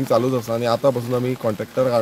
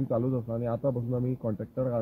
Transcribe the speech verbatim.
चालूच आसा आनी आतां पासून आमी कॉन्ट्रॅक्टर